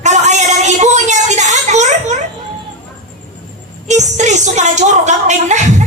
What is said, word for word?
Kalau ayah dan ibunya tidak akur, istri suka jorok, enggak